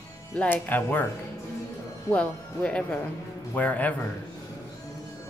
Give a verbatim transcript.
Like at work. Well, wherever. Wherever.